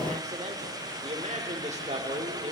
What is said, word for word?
accident, the Imagine discovery